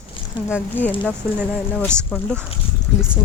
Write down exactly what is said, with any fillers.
ಹಾಗಾಗಿ ಎಲ್ಲ ಫುಲ್ ನೆಲ ಎಲ್ಲ ಒರೆಸ್ಕೊಂಡು ಬಿಸಿ